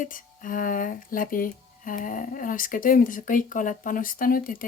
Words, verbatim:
läbi raske töö, mida sa kõik oled panustanud ja